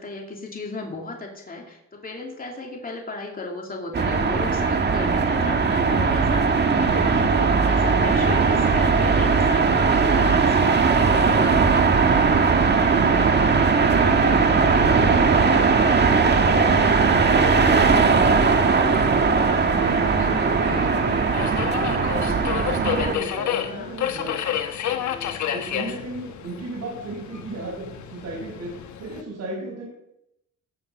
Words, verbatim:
या किसी चीज़ में बहुत अच्छा है, तो पेरेंट्स का ऐसा है कि पहले पढ़ाई करो वो सब होता है। वो एक्सपेक्ट करते हैं कि आपको ऐसा ही होगा, ऐसा प्रेशराइज़ करके ऐसा आपको ऐसा Respecto a Marcos, tenemos que agradecerle por su preferencia. Muchas gracias.